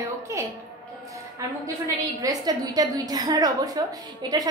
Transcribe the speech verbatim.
ওকে। আর মুক্তসোনার এই ড্রেসটা দুইটা দুইটার অবশ্য, এটার